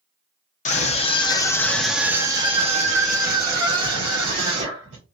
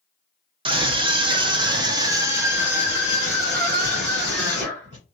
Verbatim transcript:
(no speech)